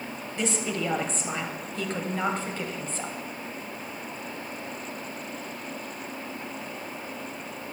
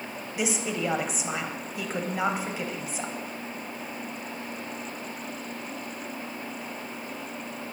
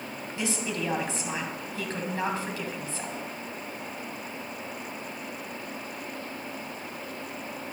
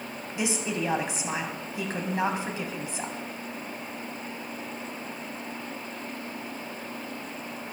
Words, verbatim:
This idiotic smile. He could not forgive himself.